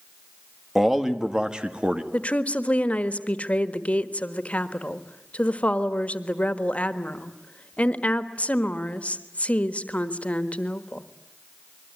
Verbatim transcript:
All LibriVox recording. The troops of Leonidas betrayed the gates of the capital to the followers of the rebel admiral, and Absimarus seized Constantinople.